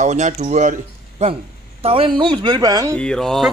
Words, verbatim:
Tahunnya dua, Bang. Tahunnya enam sebenarnya, Bang. Iro.